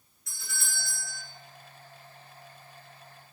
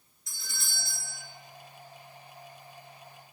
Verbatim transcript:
(no speech)